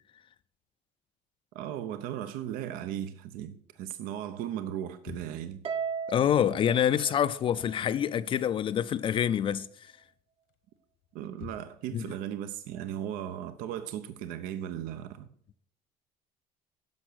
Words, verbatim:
اه، هو تامر عاشور لايق عليه الحزين، تحس ان هو على طول مجروح كده يعني. اه يعني انا نفسي اعرف هو في الحقيقة كده ولا ده في الاغاني بس. لا اكيد في الاغاني بس، يعني هو طبقة صوته كده جايبه ال-